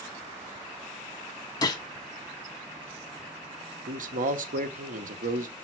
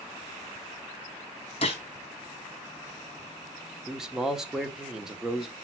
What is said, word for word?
Two small square canyons of rose